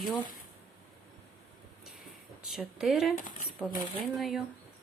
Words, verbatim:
чотири з половиною